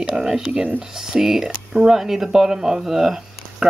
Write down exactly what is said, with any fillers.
I don't know if you can see right near the bottom of the